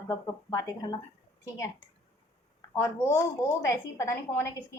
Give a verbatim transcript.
गप गप बातें करना, ठीक है। और वो वो वैसी पता नहीं कौन है, किसकी